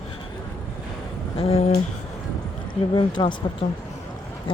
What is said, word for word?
любым транспортом.